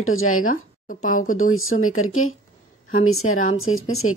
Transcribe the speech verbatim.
हो जाएगा। तो पाव को दो हिस्सों में करके हम इसे आराम से इसमें सेक